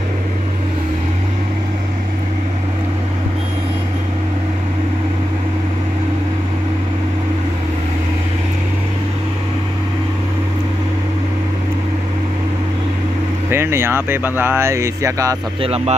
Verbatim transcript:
friend यहाँ पे बन रहा है एशिया का सबसे लंबा